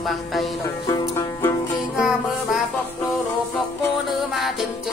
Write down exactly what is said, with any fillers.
bằng tay nổ thì nga mơ mà bọc lô đồ bọc cô nữ mà tình